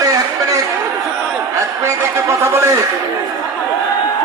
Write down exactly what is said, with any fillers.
এক মিনিট এক মিনিট একটু কথা বলে